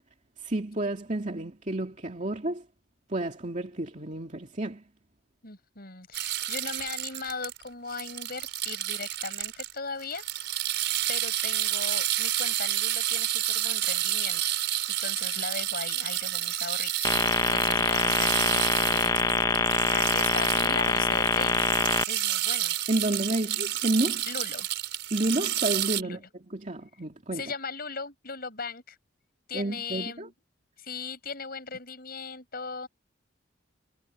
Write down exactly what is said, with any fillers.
sí puedas pensar en que lo que ahorras puedas convertirlo en inversión. Ujú. Yo no me he animado como a invertir directamente todavía, pero tengo mi cuenta en Lulo, tiene súper buen rendimiento, entonces la dejo ahí, ahí dejo mis ahorritos. Entonces me hace sentido como, aquí está tu dinero, C D T, es muy bueno. ¿En dónde me dices? ¿En no? Lulo, ¿Lulo? ¿Cuál es Lulo? No Lulo. lo he escuchado. Se Cuéntame. llama Lulo, Lulo Bank. ¿En Tiene, serio? sí, tiene buen rendimiento,